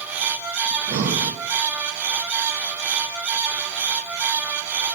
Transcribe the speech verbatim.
(no speech)